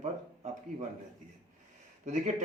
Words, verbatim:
पर आपकी वन रहती है। तो देखिए